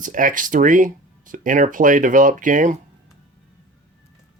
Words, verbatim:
It's X three. It's an Interplay developed game.